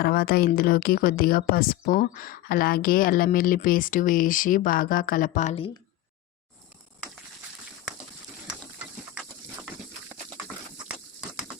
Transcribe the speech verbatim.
తర్వాత ఇందులోకి కొద్దిగా పసుపు అలాగే అల్లం వెల్లుల్లి పేస్ట్ వేసి బాగా కలపాలి.